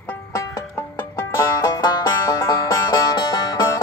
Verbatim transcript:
(no speech)